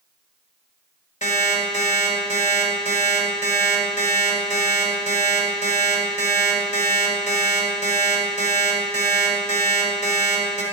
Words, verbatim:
(no speech)